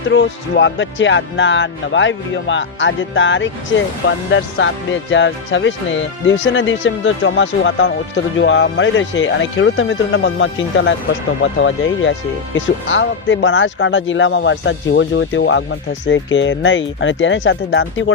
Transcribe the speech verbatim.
મિત્રો સ્વાગત છે આજના નવા વિડીયોમાં। આજે તારીખ છે પંદર સાત બે હજાર છવ્વીસ ને દિવસે ને દિવસે મિત્રો ચોમાસું વાતાવરણ ઓછું થતું જોવા મળી રહ્યું છે અને ખેડૂત મિત્રોના મનમાં ચિંતાલાયક પ્રશ્નો ઉભા થવા જઈ રહ્યા છે કે શું આ વખતે બનાસકાંઠા જિલ્લામાં વરસાદ જેવો જેવો તેવું આગમન થશે કે નહીં, અને તેની સાથે દાંતીવાડા